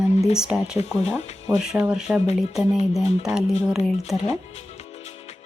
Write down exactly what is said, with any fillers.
Nandi statue ಕೂಡ ವರ್ಷ ವರ್ಷ ಬೆಳೀತಾನೆ ಇದೆ ಅಂತ ಅಲ್ಲಿರೋರು ಹೇಳ್ತಾರೆ.